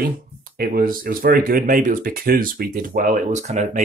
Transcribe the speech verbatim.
It was it was very good. Maybe it was because we did well. It was kind of maybe